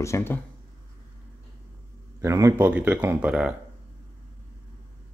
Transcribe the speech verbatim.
por ciento. Pero muy poquito, es como para